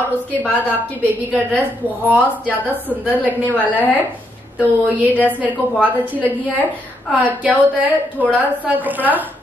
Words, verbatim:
और उसके बाद आपकी बेबी का ड्रेस बहुत ज्यादा सुंदर लगने वाला है। तो ये ड्रेस मेरे को बहुत अच्छी लगी है। आ, क्या होता है, थोड़ा सा कपड़ा